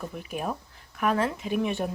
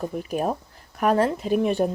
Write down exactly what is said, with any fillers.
볼게요. 가는 대립유전